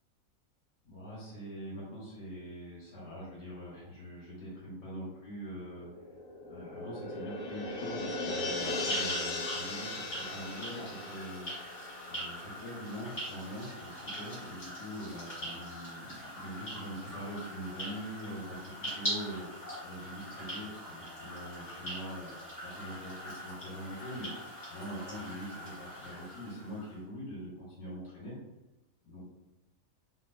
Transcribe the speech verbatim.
Voilà, c'est maintenant c'est ça va, je veux dire, heu, je je déprime pas non plus, heu heu, avant c'était bien plus chaud parce que j'étais, heu, par exemple, c'était fin d'hiver, c'était heu, c'était dimanche par exemple, je décidais et du coup, heu, bah, le but c'était de me séparer aussi de mes amis, heu, d'un peu plus tôt et heu, de vite régler parce que bon, je suis là, chez moi, heu, à jouer aux jeux rétro sur le terrain et tout, mais bon maintenant je me dis que ça fait partie de la routine et c'est moi qui ai voulu de de continuer à m'entraîner donc